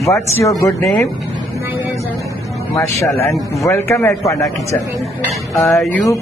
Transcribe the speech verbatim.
What's your good name? Mashallah, and welcome at Panda Kitchen. Uh, you